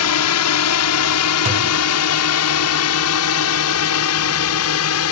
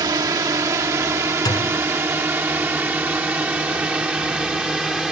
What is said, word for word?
(no speech)